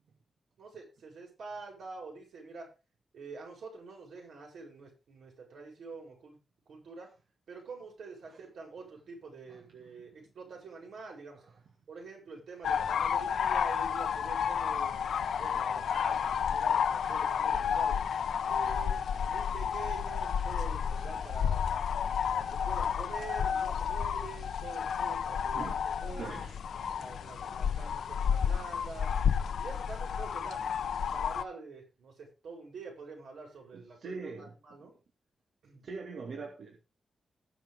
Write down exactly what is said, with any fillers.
no sé, se respalda o dice, mira, eh, a nosotros no nos dejan hacer nuestra, nuestra tradición o cul cultura, pero ¿cómo ustedes aceptan otro tipo de, de explotación animal, digamos? Por ejemplo, el tema de la no sé, todo un día podríamos hablar sobre la cultura sí. animal, ¿no? Sí, amigo, mira,